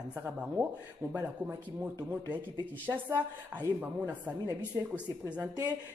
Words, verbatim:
nzaka bango mobala komaki moto moto yaki pe Kinshasa ayemba mona famille na biso yeko se présenter